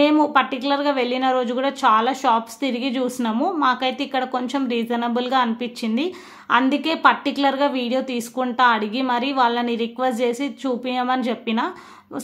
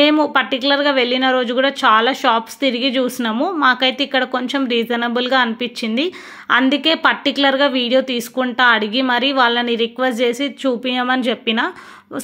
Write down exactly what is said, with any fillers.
మేము పర్టికులర్గా వెళ్ళిన రోజు కూడా చాలా షాప్స్ తిరిగి చూసినాము. మాకైతే ఇక్కడ కొంచెం రీజనబుల్గా అనిపించింది. అందుకే పర్టికులర్గా వీడియో తీసుకుంటా అడిగి మరి వాళ్ళని రిక్వెస్ట్ చేసి చూపించమని చెప్పిన.